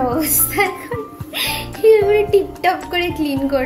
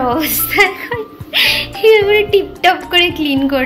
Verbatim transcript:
অবস্থা এখন টিপটপ করে ক্লিন করে